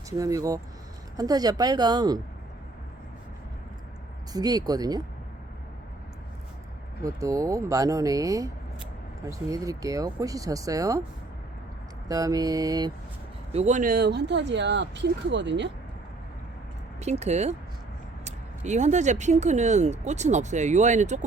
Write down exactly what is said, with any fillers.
지금 이거 판타지아 빨강 두 개 있거든요. 이것도 만원에 발송해 드릴게요. 꽃이 졌어요. 그 다음에 요거는 판타지아 핑크거든요. 핑크. 이 판타지아 핑크는 꽃은 없어요. 이 아이는 조금